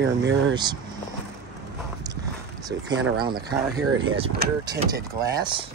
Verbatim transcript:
Rear mirrors. So we pan around the car here. It has rear tinted glass.